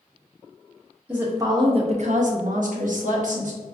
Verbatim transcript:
Does it follow that because the monster has slept since